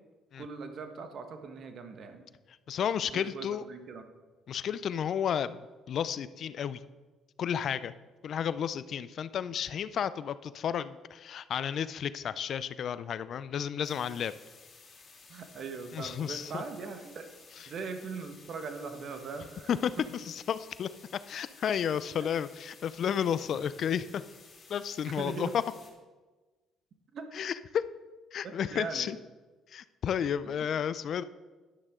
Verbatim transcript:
مم. كل الاجزاء بتاعته اعتقد ان هي جامده يعني، بس هو مفيش سبويلر مشكلته زي كده. مشكلته ان هو بلس تمنتاشر قوي، كل حاجه كل حاجه بلس تمنتاشر، فانت مش هينفع تبقى بتتفرج على نتفليكس على الشاشه كده ولا حاجه، فاهم؟ لازم لازم على اللاب. ايوه فاهم، بس عادي يعني زي فيلم بتتفرج عليه لوحدنا، فاهم؟ بالظبط. لا. ايوه سلام، افلام الوثائقيه نفس الموضوع. بس ماشي. يعني طيب آه، اسمه إيه ده؟